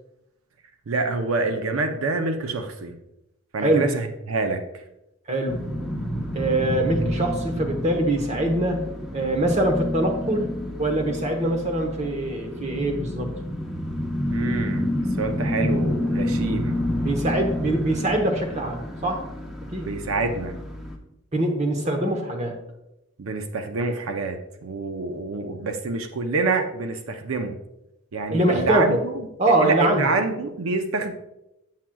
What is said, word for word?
لا، هو الجماد ده ملك شخصي، فانا كده حلو. سهلها لك. حلو. آه ملك شخصي، فبالتالي بيساعدنا آه مثلا في التنقل، ولا بيساعدنا مثلا في في ايه بالظبط؟ امم السؤال ده حلو غشيم. بيساعد بي- بيساعدنا بشكل عام، صح؟ اكيد. بيساعدنا. بن- بنستخدمه في حاجات. بنستخدمه في حاجات و... و... بس مش كلنا بنستخدمه، اللي يعني اللي محتاجه. عنده. اه اللي لا، اللي عنده. عنده بيستخدم.